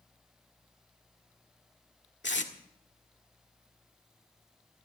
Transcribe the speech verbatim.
(no speech)